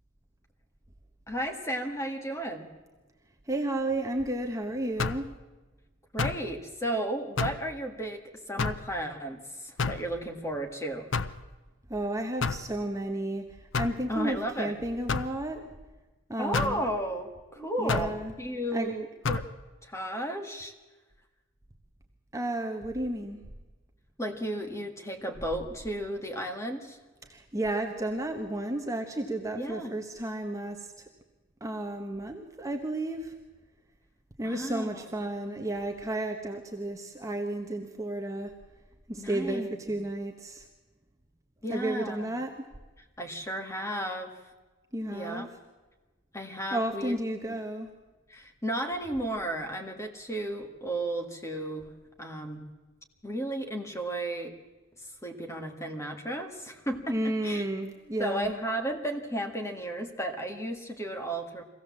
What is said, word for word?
Hi Sam, how you doing? Hey Holly, I'm good. How are you? Great. So, what are your big summer plans that you're looking forward to? Oh, I have so many. I'm Oh, thinking I of love it. camping a lot. Um, Oh, cool. yeah. Do I you portage? uh what do you mean? Like you you take a boat to the island? Yeah, I've done that once. I actually did that for the Yeah. first time last um, month, I believe. And it was so much Wow. fun. Yeah, I kayaked out to this island in Florida and stayed there for two Nice. nights. Have you ever done Yeah. that? I sure have. You have? Yeah, I How have. often do We you go? Not anymore. I'm a bit too old to um, really enjoy sleeping on a thin mattress. Mm, So I yeah. haven't been camping in years, but I used to do it all through